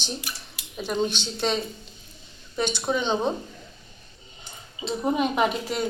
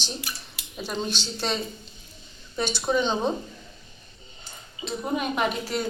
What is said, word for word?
এটা মিক্সিতে পেস্ট করে নেব। দেখুন আমি বাটিতে